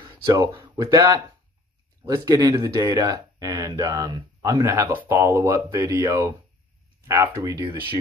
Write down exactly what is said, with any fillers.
So with that, let's get into the data, and um, I'm gonna have a follow-up video after we do the shoot